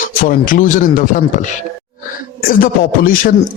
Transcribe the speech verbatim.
for inclusion in the sample. If the population